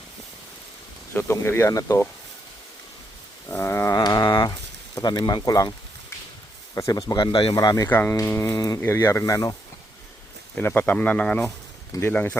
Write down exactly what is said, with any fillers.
So itong area na to, uh, pataniman ko lang kasi mas maganda yung marami kang area rin na ano, pinapatamnan ng ano, hindi lang isang